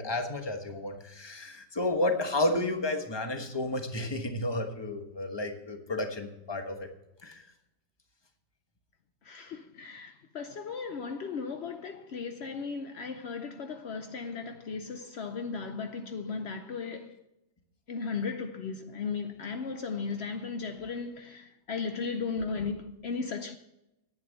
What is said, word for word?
as much as you want. So what? How do you guys manage so much in your uh, like the production part of it? First of all, I want to know about that place. I mean, I heard it for the first time that a place is serving dal bati churma, that too eh, in one hundred rupees. I mean, I'm also amazed. I'm from Jaipur and I literally don't know any any such.